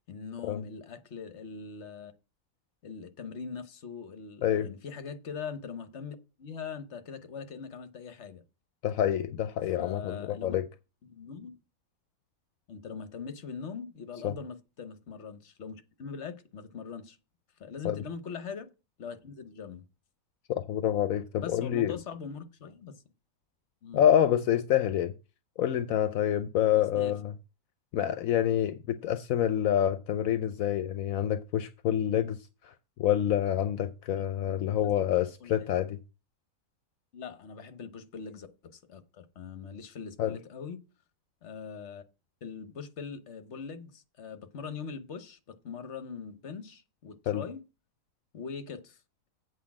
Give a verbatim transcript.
النوم، اه. الاكل، ال- التمرين نفسه، ال... ايوه، يعني في حاجات كده انت لو مهتم بيها انت كده ولا كأنك عملت اي حاجة. ده حقيقي، ده حقيقي عامة، برافو فلو ما عليك. بالنوم، انت لو ما اهتمتش بالنوم يبقى صح. الافضل ما تت- ما تتمرنش، لو مش مهتم بالاكل ما تتمرنش، فلازم حلو. تهتم بكل حاجة لو هتنزل الجيم. صح، برافو عليك. طب بس هو قول الموضوع لي. صعب ومرهق شوية بس. مم. اه اه، بس يستاهل يعني. قول لي انت، طيب. يستاهل. آه ما يعني بتقسم التمرين ازاي؟ يعني عندك بوش بول ليجز، ولا عندك آه اللي لازم هو سبليت كل عادي؟ لا انا بحب البوش بيل ليجز اكتر، ما- ماليش في حلو. السبليت قوي. آه، في البوش بيل آه، بول ليجز آه، بتمرن يوم البوش بتمرن بنش حلو. وتراي وكتف.